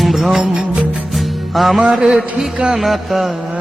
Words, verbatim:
ভ্রম আমার ঠিকানা তা